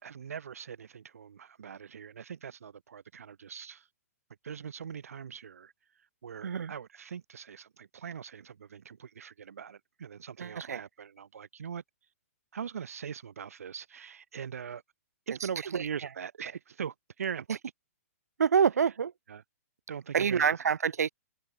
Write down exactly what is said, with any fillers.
I've never said anything to him about it here, and I think that's another part that kind of just like, there's been so many times here where Mhm. I would think to say something, plan on saying something, then completely forget about it, and then something else will Okay. happen, and I'm like, "You know what? I was gonna say something about this," and, uh, it's been It's over too twenty late years of that, so apparently, now. uh, don't think Are I'm you very non-confrontational?